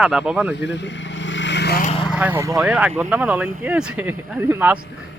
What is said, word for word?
আধা পমান হৈছিল। খাই হ'ব হয় এক ঘণ্টামান হ'ল এনেকৈ আছে আজি মাছ